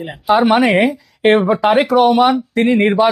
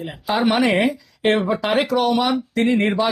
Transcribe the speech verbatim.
তার মানে তারেক রহমান তিনি নির্বাচন